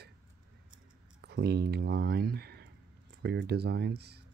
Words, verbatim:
clean line for your designs.